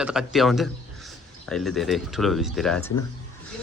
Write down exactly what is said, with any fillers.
त कति आउँथ्यो अहिले धेरै ठुलो भएपछि धेरै आएको छैन